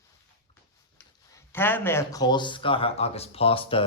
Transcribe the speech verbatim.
Tá mé cóscatha agus pásta